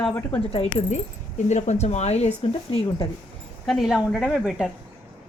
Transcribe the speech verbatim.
కాబట్టి కొంచెం టైట్ ఉంది. ఇందులో కొంచెం ఆయిల్ వేసుకుంటే ఫ్రీగా ఉంటుంది, కానీ ఇలా ఉండడమే బెటర్.